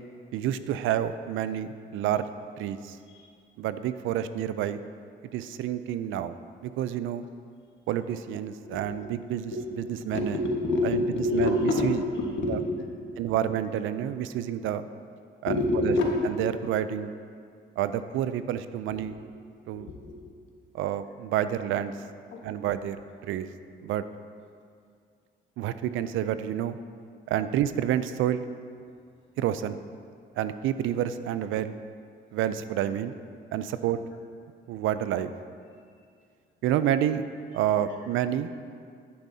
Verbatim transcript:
used to have many large trees, but big forest nearby, it is shrinking now because you know politicians and big business businessmen, uh, I mean businessmen misuse the environmental and uh, misusing the and forest, and they are providing uh, the poor people to money to uh, buy their lands and buy their trees. But what we can say, but you know, and trees prevent soil erosion and keep rivers and well wells full, I mean, and support wildlife. You know, many uh, many